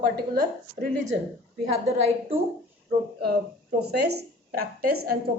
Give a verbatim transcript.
particular religion. We have the right to pro, uh, profess, practice and propagate